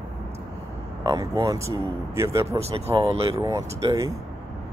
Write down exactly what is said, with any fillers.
I'm going to give that person a call later on today